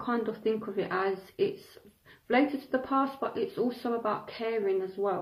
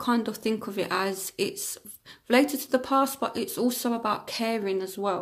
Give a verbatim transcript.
kind of think of it as it's related to the past, but it's also about caring as well.